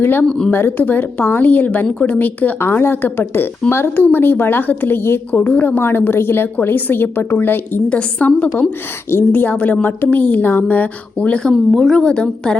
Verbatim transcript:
இளம் மருத்துவர் பாலியல் வன்கொடுமைக்கு ஆளாக்கப்பட்டு மருத்துவமனை வளாகத்திலேயே கொடூரமான முறையில் கொலை செய்யப்பட்டுள்ள இந்த சம்பவம் இந்தியாவில் மட்டுமே இல்லாமல் உலகம் முழுவதும் பர